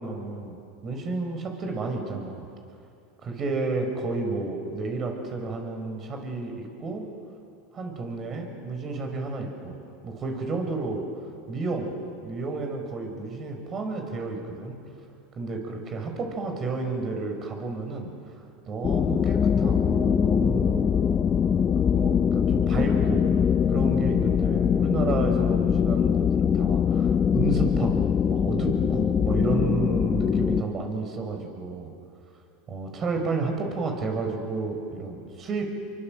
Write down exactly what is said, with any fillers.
어, 문신샵들이 많이 있잖아. 그게 거의 뭐 네일 아트를 하는 샵이 있고 한 동네에 문신샵이 하나 있고 뭐 거의 그 정도로 미용 미용에는 거의 문신이 포함이 되어 있거든. 근데 그렇게 합법화가 되어 있는 데를 가보면은 너무 깨끗하고 너무 뭔가 좀 밝고 그런 게 있는데 우리나라에서 문신하는 데들은 다 음습하고 막 어둡고 막 이런 느낌이 더 많이 있어가지고 어, 차라리 빨리 합법화가 돼가지고 이런 수입